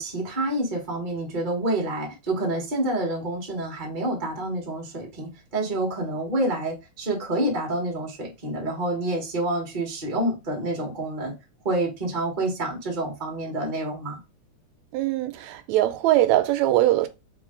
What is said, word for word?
其他一些方面，你觉得未来就可能现在的人工智能还没有达到那种水平，但是有可能未来是可以达到那种水平的，然后你也希望去使用的那种功能，会平常会想这种方面的内容吗？嗯，也会的，就是我有的